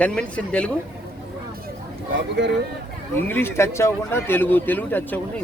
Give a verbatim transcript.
Ten minutes in Telugu బాబు గారు. English touch అవ్వకుండా Telugu, Telugu touch అవ్వకుండా